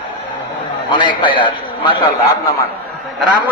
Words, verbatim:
অনেক ভাইরাস মাশাআল্লাহ আট নামান